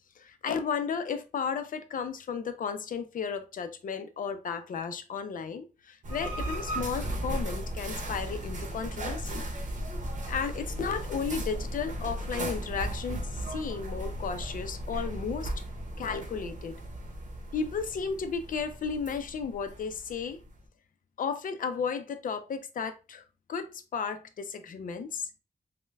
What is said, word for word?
I wonder if part of it comes from the constant fear of judgment or backlash online, where even a small comment can spiral into controversy. And it's not only digital, offline interactions seem more cautious, almost calculated. People seem to be carefully measuring what they say, often avoid the topics that could spark disagreements.